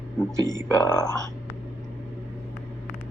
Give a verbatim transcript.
Viva.